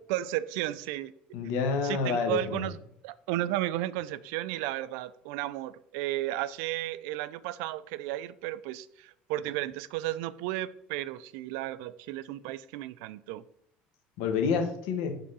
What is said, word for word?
Concepción, sí. Ya, Sí, tengo vale. algunos unos amigos en Concepción y la verdad, un amor. Eh, hace el año pasado quería ir, pero pues por diferentes cosas no pude, pero sí, la verdad, Chile es un país que me encantó. ¿Volverías a Chile?